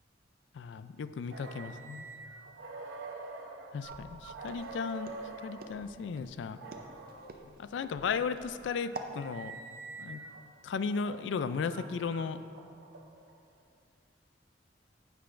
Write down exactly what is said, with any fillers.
ああ、よく見かけますね。確かに。ひかりちゃん、ひかりちゃん、せいやちゃん。あとなんか、バイオレット・スカレットの髪の色が紫色の